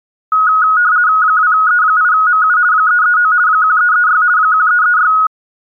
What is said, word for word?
(no speech)